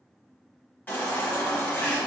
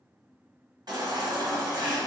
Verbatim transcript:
(no speech)